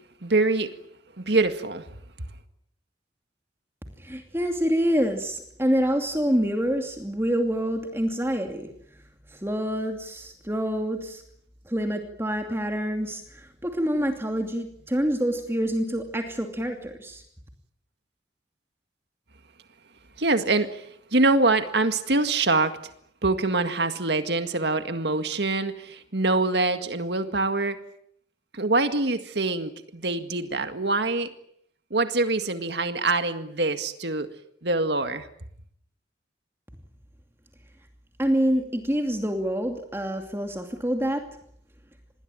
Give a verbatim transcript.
very beautiful. Yes, it is. And it also mirrors real-world anxiety. Floods, droughts, climate patterns. Pokemon mythology turns those fears into actual characters. Yes, and you know what? I'm still shocked Pokemon has legends about emotion, knowledge, and willpower. Why do you think they did that? Why what's the reason behind adding this to the lore? I mean, it gives the world a philosophical depth.